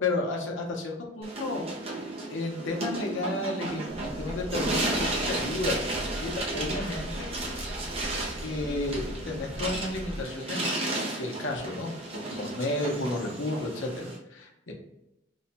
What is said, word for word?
Pero hasta hasta cierto punto, en temas legales y en algunos determinados seguras y la eh, tenés todas las limitaciones del caso, ¿no? Los medios, los recursos, etcétera. Eh,